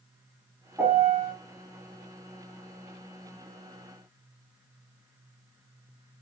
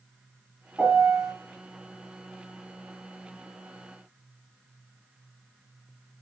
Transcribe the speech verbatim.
(no speech)